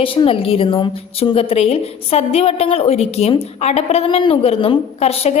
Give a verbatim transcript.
നിർദ്ദേശം നൽകിയിരുന്നു. ചുങ്കത്രയിൽ സദ്യവട്ടങ്ങൾ ഒരുക്കിയും അടപ്രഥമൻ നുകർന്നും കർഷകരെ